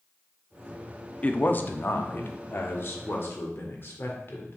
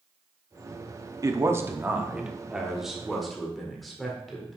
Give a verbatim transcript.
It was denied, as was to have been expected.